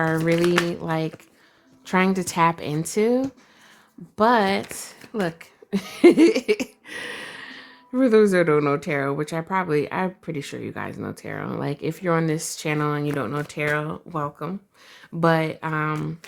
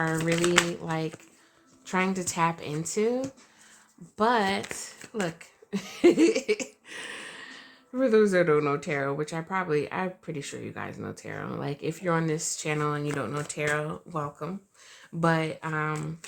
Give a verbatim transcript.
are really like trying to tap into. But look, for those that don't know tarot, which I probably, I'm pretty sure you guys know tarot. Like if you're on this channel and you don't know tarot, welcome. But um,